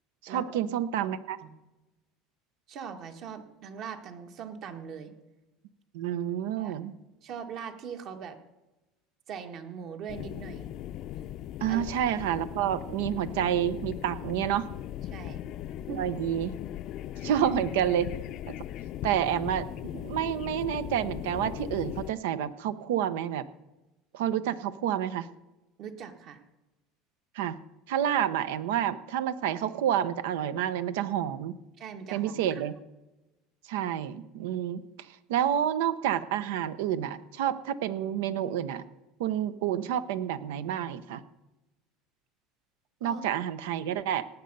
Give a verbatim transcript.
ชอบกินส้มตำไหมคะชอบค่ะชอบทั้งลาบทั้งส้มตำเลยอืมชอบลาบที่เขาแบบใส่หนังหมูด้วยนิดหน่อยอ่าอร่อยใช่ค่ะแล้วก็มีหัวใจมีตับเงี้ยเนาะใช่อร่อยดีชอบเหมือนกันเลยแต่ก็แต่แอมอะไม่ไม่แน่ใจเหมือนกันว่าที่อื่นเขาจะใส่แบบข้าวคั่วไหมแบบพอรู้จักข้าวคั่วไหมคะรู้จักค่ะค่ะถ้าลาบอะแอมว่าถ้ามันใส่ข้าวคั่วมันจะอร่อยมากเลยมันจะหอมใช่มันจะเป็นหอมพิเศษเลย ใช่อืมแล้วนอกจากอาหารอื่นอ่ะชอบถ้าเป็นเมนูอื่นอ่ะคุณปูนชอบเป็นแบบไหนบ้างอีกคะนอกก็จากอาหารไทยก็ได้